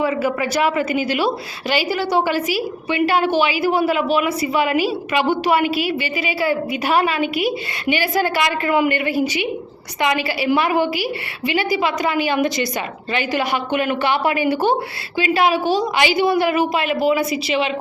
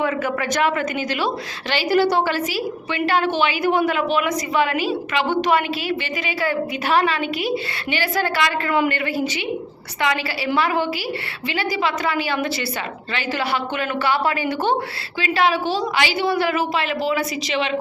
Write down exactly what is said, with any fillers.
వర్గ ప్రజాప్రతినిధులు రైతులతో కలిసి క్వింటాలకు ఐదు వందల బోనస్ ఇవ్వాలని ప్రభుత్వానికి వ్యతిరేక విధానానికి నిరసన కార్యక్రమం నిర్వహించి స్థానిక ఎంఆర్ఓకి వినతి పత్రాన్ని అందజేశారు. రైతుల హక్కులను కాపాడేందుకు క్వింటాలకు ఐదు వందల రూపాయల బోనస్ ఇచ్చే వరకు